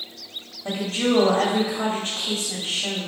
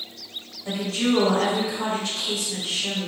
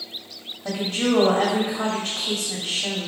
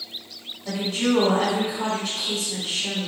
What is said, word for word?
Like a jewel, every cottage casement shone.